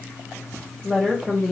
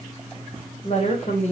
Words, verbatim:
Letter from the